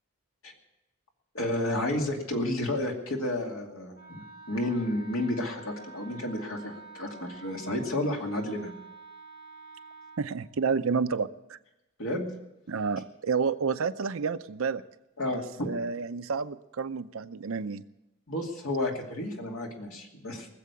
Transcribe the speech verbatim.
آه عايزك تقول لي رأيك كده. آه، مين مين بيضحك أكتر أو مين كان بيضحكك أكتر، سعيد صالح ولا عادل إمام؟ اكيد عادل امام طبعا. بجد؟ اه هو هو سعيد صالح جامد، خد بالك، آه بس آه يعني صعب تقارنه بعادل امام يعني. بص، هو كتاريخ أنا معاك ماشي، بس